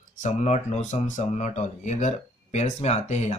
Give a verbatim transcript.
some not, know some, some not all, ये अगर pairs में आते हैं